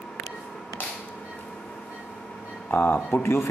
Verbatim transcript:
uh, put your